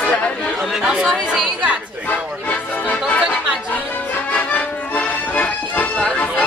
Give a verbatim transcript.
Dá um sorrisinho, gato. Estão todos animadinhos.